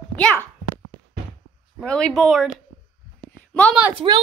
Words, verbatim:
Yeah. I'm really bored. Mama, it's really